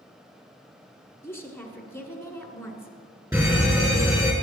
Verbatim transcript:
You should have forgiven it at once.